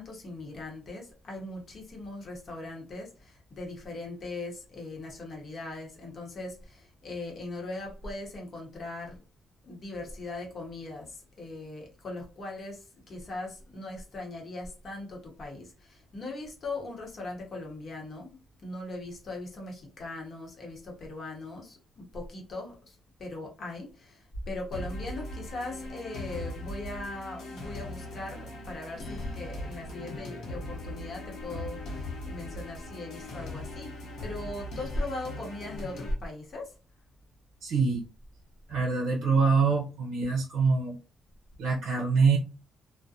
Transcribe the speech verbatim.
tantos inmigrantes, hay muchísimos restaurantes de diferentes eh, nacionalidades. Entonces, eh, en Noruega puedes encontrar diversidad de comidas eh, con los cuales quizás no extrañarías tanto tu país. No he visto un restaurante colombiano, no lo he visto, he visto mexicanos, he visto peruanos, poquitos, pero hay. Pero colombianos quizás eh, voy, a, voy a buscar para ver si que en la siguiente oportunidad te puedo mencionar si he visto algo así. Pero ¿tú has probado comidas de otros países? Sí, la verdad he probado comidas como la carne